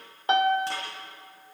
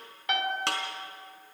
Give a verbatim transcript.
(no speech)